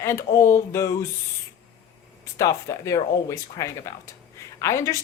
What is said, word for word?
and all those stuff that they're always crying about. I understand